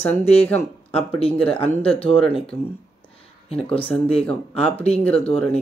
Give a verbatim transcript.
சந்தேகம் அப்படிங்கிற அந்த தோரணைக்கும் எனக்கு ஒரு சந்தேகம் அப்படிங்கிற தோரணைக்கும்